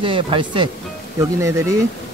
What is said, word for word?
발색, 여긴 애들이